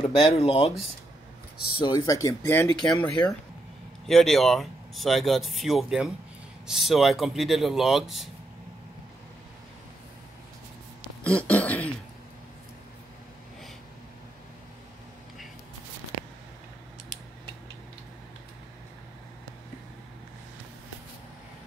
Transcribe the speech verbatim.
The battery logs. So if I can pan the camera here, here they are. So I got a few of them. So I completed the logs.